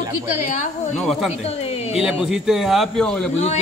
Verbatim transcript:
Un poquito de ajo y no, un bastante. poquito de... ¿Y le pusiste apio o le pusiste...? No,